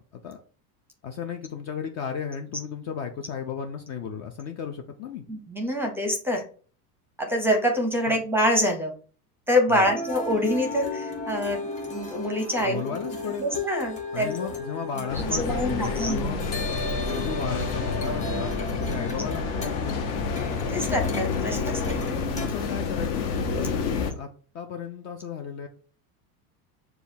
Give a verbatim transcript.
आता असं नाही की तुमच्या घरी कार्य आहे आणि तुम्ही तुमच्या बायकोच्या आई-बाबांनाच नाही बोलवलं. असं नाही करू शकत ना मी. नाही ना, तेच तर. आता जर का तुमच्याकडे हां. एक बाळ झालं, तर हां. बाळाच्या ओढीने तर अ, मुलीच्या आई बोलवायलाच पडेल तेच ना, आणि त्यांचं मग जेव्हा बाळाचं जेव्हा जेव्हा पिल्लू बाळाचं संस्कार असतात, ते आई-बाबा लागतात ना. तेच लागतात, प्रश्नच नाही. असंच नाही करायचं. आत्तापर्यंत असं झालेलं आहे.